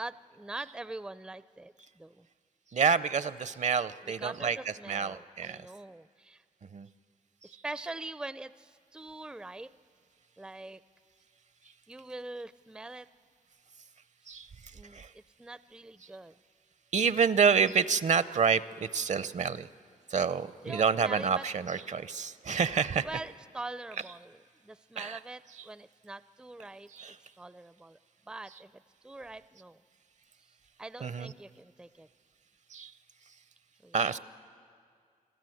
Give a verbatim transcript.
Not not everyone likes it though. Yeah, because of the smell. They don't Because of like the the smell. smell. I Yes. know. Hmm. Especially when it's too ripe. Like you will smell it. mm, It's not really good. Even though if it's not ripe, it's still smelly. So you Still don't have an smelly, but option or choice. well, it's tolerable. The smell of it when it's not too ripe, it's tolerable. But if it's too ripe, no. I don't think you Hmm. can take it. So Uh, yeah.